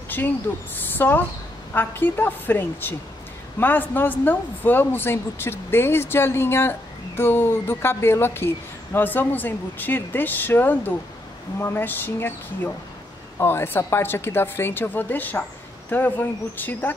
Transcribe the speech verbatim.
embutindo só aqui da frente, mas nós não vamos embutir desde a linha do, do cabelo aqui. Nós vamos embutir deixando uma mechinha aqui, ó. Ó, essa parte aqui da frente eu vou deixar. Então eu vou embutir daqui.